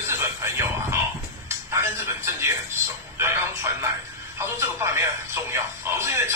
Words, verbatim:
日本朋友啊，哦，他跟日本政界很熟，他刚传来，他说这个罢免案很重要，不是因为。